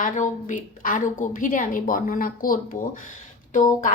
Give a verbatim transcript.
আরও আরও গভীরে আমি বর্ণনা করব। তো